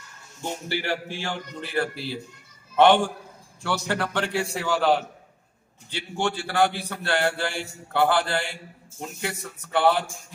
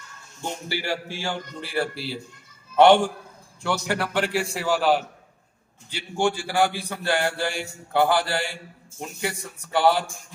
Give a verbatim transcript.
घूमती रहती है और जुड़ी रहती है। अब चौथे नंबर के सेवादार, जिनको जितना भी समझाया जाए, कहा जाए, उनके संस्कार